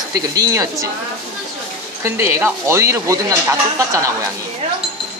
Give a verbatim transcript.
그 링이었지. 근데 얘가 어디를 보든 간 다 똑같잖아 모양이.